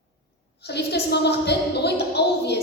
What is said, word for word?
Geliefdes, maar mag dit nooit al wees